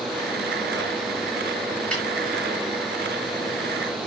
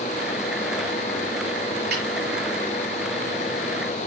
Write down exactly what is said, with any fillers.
(no speech)